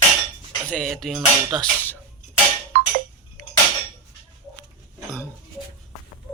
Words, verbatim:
Kasi ito yung nabutas.